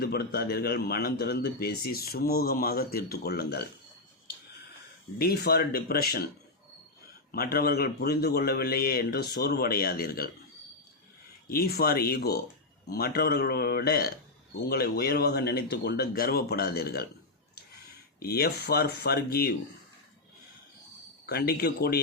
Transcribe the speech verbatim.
ஈடுபடுத்தாதீர்கள். மனம் திறந்து பேசி சுமூகமாக தீர்த்து கொள்ளுங்கள். D for depression. மற்றவர்கள் புரிந்து கொள்ளவில்லையே என்று சோர்வடையாதீர்கள். இ ஃபார் ஈகோ. மற்றவர்களை விட உங்களை உயர்வாக நினைத்து கொண்டு கர்வப்படாதீர்கள். F for forgive. கண்டிக்கக்கூடிய